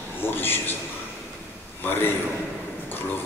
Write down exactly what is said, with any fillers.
будущее за Марию Крылову.